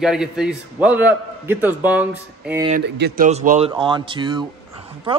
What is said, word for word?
Got to get these welded up, get those bungs, and get those welded onto